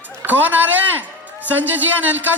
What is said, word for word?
कौन आ रहे हैं? संजय जी अनिल का